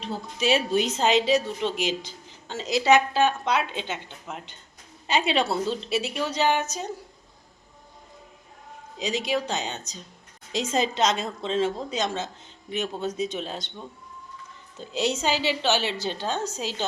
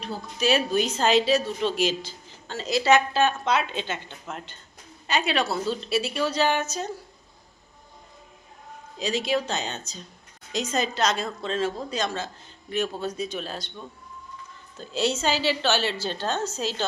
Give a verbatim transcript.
ঢুকতে দুই সাইডে দুটো গেট, মানে এটা একটা পার্ট এটা একটা পার্ট একই রকম, দু এদিকেও যা আছে এদিকেও তাই আছে। এই সাইডটা আগে করে নেব, দিয়ে আমরা গৃহপ্রবেশ দিয়ে চলে আসব। তো এই সাইডের টয়লেট যেটা, সেই